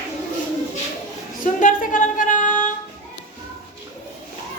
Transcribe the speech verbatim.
सुंदर से कलर करा।